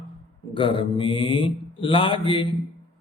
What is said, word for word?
ગરમી લાગે.